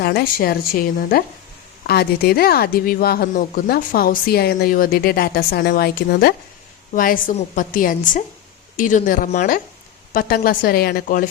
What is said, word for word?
ആണ് ഷെയർ ചെയ്യുന്നത്. ആദ്യത്തേത് ആദ്യ വിവാഹം നോക്കുന്ന ഫൗസിയ എന്ന യുവതിയുടെ ഡാറ്റാസാണ് വായിക്കുന്നത്. വയസ്സ് മുപ്പത്തി അഞ്ച്, ഇരുനിറമാണ്, പത്താം ക്ലാസ് വരെയാണ് ക്വാളിഫൈ